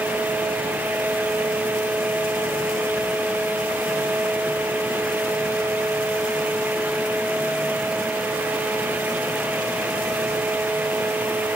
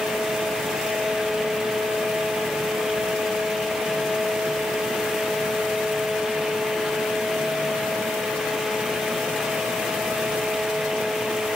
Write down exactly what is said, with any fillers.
(no speech)